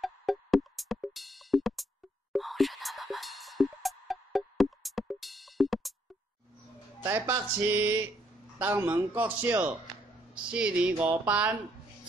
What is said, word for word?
台北市东门国小四年五班